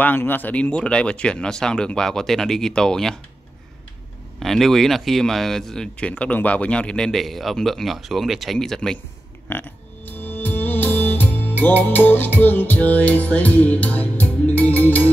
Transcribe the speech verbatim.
vang chúng ta sẽ input ở đây và chuyển nó sang đường vào có tên là digital nhé. À, lưu ý là khi mà chuyển các đường vào với nhau thì nên để âm lượng nhỏ xuống để tránh bị giật mình. À. Gom bốn phương trời xây thành lũy.